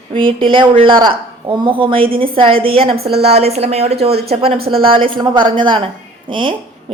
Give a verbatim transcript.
വീട്ടിലെ ഉള്ളറ. ഉമ്മു ഹുമൈദിനി സഅദിയ നബി സല്ലല്ലാഹു അലൈഹി വസല്ലമയോട് ചോദിച്ചപ്പോൾ നബി സല്ലല്ലാഹു അലൈഹി വസല്ലമ പറഞ്ഞതാണ്, ഏ